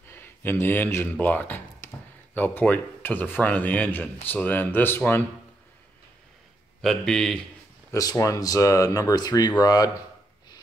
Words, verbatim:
in the engine block. They'll point to the front of the engine. So then this one, that'd be, this one's uh, number three rod.